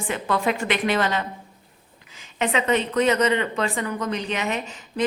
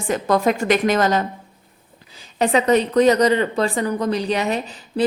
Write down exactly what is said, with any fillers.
perfect देखने वाला, ऐसा कोई कोई अगर पर्सन उनको मिल गया है, मे